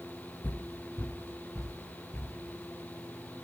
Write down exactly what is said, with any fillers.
(no speech)